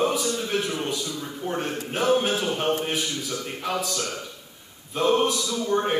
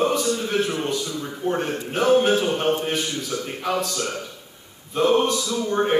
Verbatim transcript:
Those individuals who reported no mental health issues at the outset, those who were